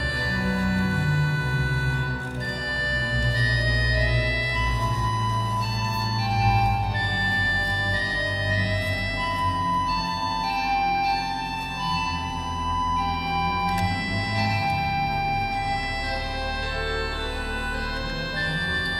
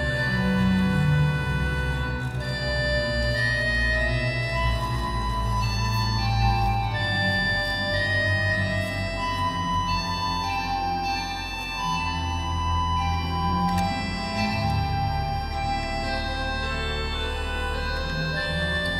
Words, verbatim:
(no speech)